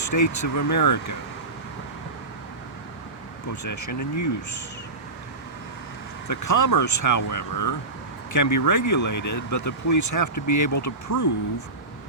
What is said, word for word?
States of America. Possession and use. The commerce, however, can be regulated, but the police have to be able to prove